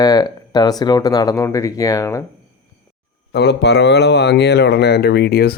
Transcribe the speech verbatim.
ടെറസിലോട്ട് നടന്നുകൊണ്ടിരിക്കുകയാണ്. നമ്മൾ പറവകളെ വാങ്ങിയാൽ ഉടനെ അതിൻ്റെ വീഡിയോസ്